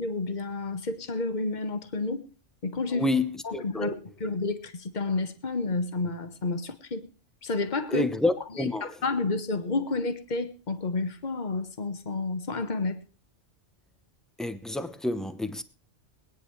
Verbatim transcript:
ou bien cette chaleur humaine entre nous et quand j'ai vu Oui, c'est la vrai. coupure d'électricité en Espagne, ça m'a ça m'a surpris. Je savais pas que qu'on est Exactement. capable de se reconnecter encore une fois, sans sans sans internet. Exactement, ex